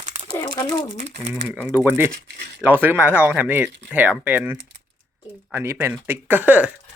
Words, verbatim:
แถมขนมลองดูกันดิเราซื้อมาเพื่อเอาแถมนี่แถมเป็นอันนี้เป็นสติ๊กเกอร์